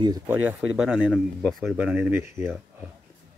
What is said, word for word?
Isso, pode ir a folha de bananeira, a folha de bananeira mexer, ó.